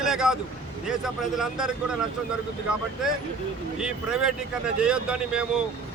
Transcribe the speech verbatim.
కాదు దేశ ప్రజలందరికీ కూడా నష్టం జరుగుతుంది కాబట్టి ఈ ప్రైవేటీకరణ చేయొద్దని మేము